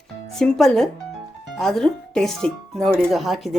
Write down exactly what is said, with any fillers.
Simple ಆದರೂ tasty. ನೋಡಿ ಇದು ಹಾಕಿದ್ದೀನಿ.